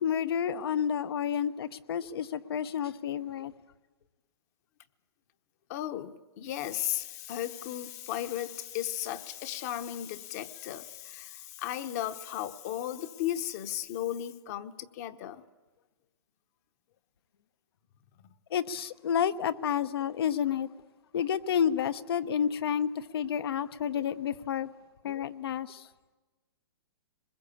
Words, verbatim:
Murder on the Orient Express is a personal favorite. Oh, yes, Hercule Poirot is such a charming detective. I love how all the pieces slowly come together. It's like a puzzle, isn't it? You get invested in trying to figure out who did it before Perret does.